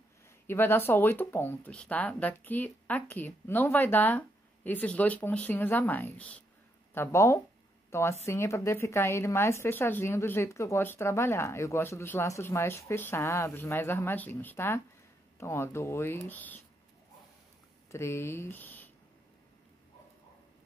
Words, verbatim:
E vai dar só oito pontos, tá? Daqui a aqui. Não vai dar esses dois pontinhos a mais, tá bom? Então, assim é pra poder ficar ele mais fechadinho do jeito que eu gosto de trabalhar. Eu gosto dos laços mais fechados, mais armadinhos, tá? Então, ó, dois, três,